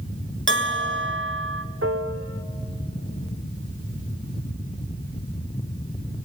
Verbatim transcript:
(no speech)